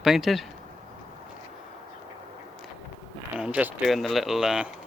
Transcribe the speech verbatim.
painted. And I'm just doing the little uh,